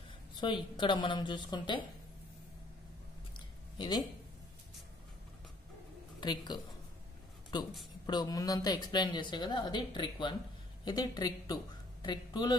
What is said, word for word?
So ఇక్కడ మనం చూసుకుంటే ఇది ట్రిక్ టూ. ఇప్పుడు ముందంతా ఎక్స్ప్లెయిన్ చేసే కదా, అది ట్రిక్ వన్. ఇది ట్రిక్ టూ. ట్రిక్ టూలో